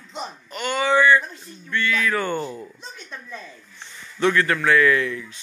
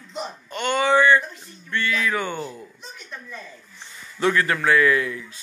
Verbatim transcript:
Art Beetle. Look at them legs. Look at them legs.